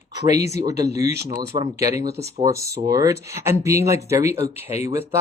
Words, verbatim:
crazy or delusional is what I'm getting with this Four of Swords, and being like very okay with that.